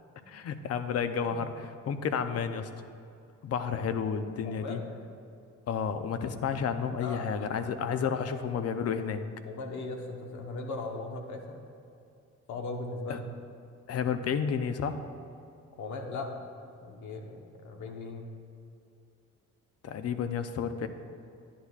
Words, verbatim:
يا عم لا الجوهر ممكن عمان يا اسطى. بحر حلو الدنيا دي. والله. اه وما تسمعش عنهم اي حاجه، انا عايز عايز اروح اشوف هما بيعملوا ايه هناك. عمان ايه يا اسطى؟ انت هنقدر على العمره بتاعتها؟ صعبه قوي بالنسبه لنا. هي ب أربعين جنيه صح؟ عمان لا، ب أربعين جنيه. تقريبا يا اسطى ب أربعين.